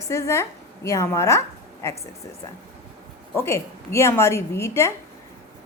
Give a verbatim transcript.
Axis है, ये हमारा एक्स एक्सिस है। ओके, ये हमारी वीट है,